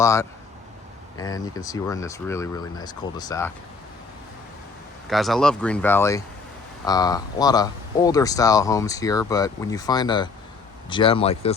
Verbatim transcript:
lot. And you can see we're in this really, really nice cul-de-sac. Guys, I love Green Valley. Uh, a lot of older style homes here, but when you find a gem like this